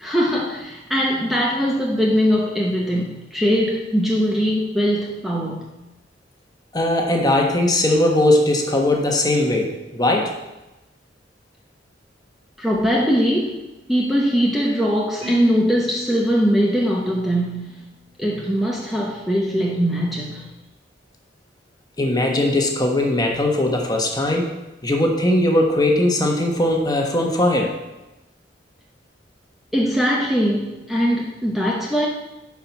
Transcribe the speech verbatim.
And that was the beginning of everything: trade, jewelry, wealth, power. Uh, and I think silver was discovered the same way, right? Probably people heated rocks and noticed silver melting out of them. It must have felt like magic. Imagine discovering metal for the first time. You would think you were creating something from, uh, from fire. Exactly, and that's why